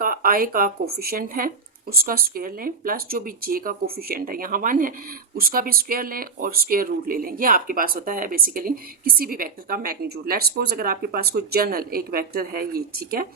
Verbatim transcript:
का आई का कोफिशिएंट है उसका स्क्वायर लें, प्लस जो भी जे का कोफिशिएंट है यहाँ वन है उसका भी स्क्वायर लें और स्क्वायर रूट ले लें। ये आपके पास होता है बेसिकली किसी भी वेक्टर का मैग्नीट्यूड। लेट्स सपोज अगर आपके पास कोई जनरल एक वेक्टर है ये, ठीक है,